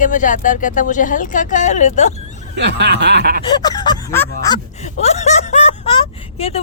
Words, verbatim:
में जाता है और कहता मुझे हल्का कर दो ये तो